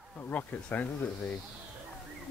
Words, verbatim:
Not rocket science, is it, V?